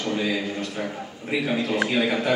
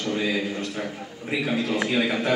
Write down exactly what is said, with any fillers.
sobre nuestra rica mitología de Cantabria.